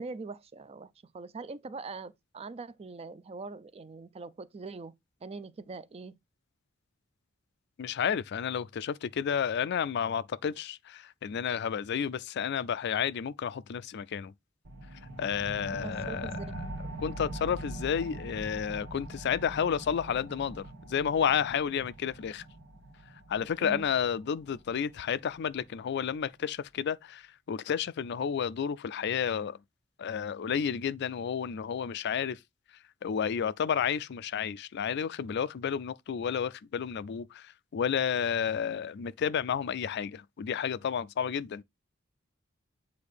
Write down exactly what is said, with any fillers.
هي دي وحشة وحشة خالص. هل انت بقى عندك ال- الحوار، يعني انت لو كنت زيه اناني كده ايه؟ مش عارف، انا لو اكتشفت كده انا ما ما اعتقدش ان انا هبقى زيه، بس انا بح- عادي ممكن احط نفسي مكانه. هتتصرف ازاي؟ آه كنت هتصرف ازاي؟ آه كنت ساعتها احاول اصلح على قد ما اقدر زي ما هو عا- حاول يعمل كده في الاخر. على فكرة مم. انا ضد طريقة حياة احمد، لكن هو لما اكتشف كده واكتشف ان هو دوره في الحياة آه قليل جدا، وهو ان هو مش عارف، هو يعتبر عايش ومش عايش، لا عارف واخد لا واخد باله من اخته ولا واخد باله من ابوه ولا متابع معاهم اي حاجة، ودي حاجة طبعا صعبة جدا.